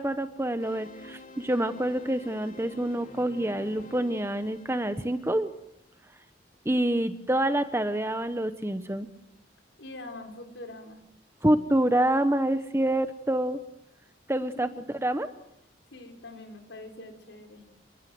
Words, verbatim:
para poderlo ver. Yo me acuerdo que eso antes uno cogía y lo ponía en el canal cinco y toda la tarde daban Los Simpsons. Y daban Futurama. Futurama, es cierto. ¿Te gusta Futurama? Sí, también me parecía chévere.